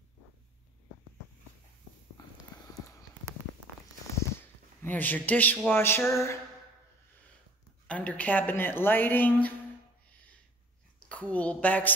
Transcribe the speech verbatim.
There's your dishwasher, under cabinet lighting, cool back